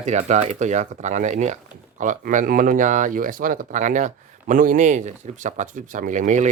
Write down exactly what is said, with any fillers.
Tidak ada itu ya keterangannya. Ini kalau menunya U S One keterangannya menu ini, jadi bisa prajurit bisa milih-milih.